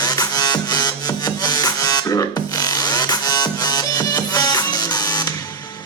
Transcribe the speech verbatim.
(no speech)